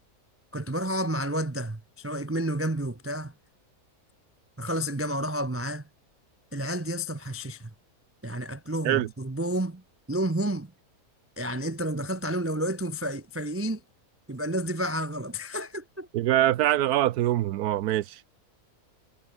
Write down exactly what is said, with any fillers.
كنت بروح اقعد مع الواد ده عشان هو منه جنبي وبتاع. اخلص الجامعه واروح اقعد معاه. العيال دي يا اسطى محششه، يعني اكلهم حلو. شربهم نومهم. يعني انت لو دخلت عليهم لو لقيتهم فايق- فايقين يبقى الناس دي فيها حاجه غلط. يبقى في حاجة غلط يومهم، اه ماشي.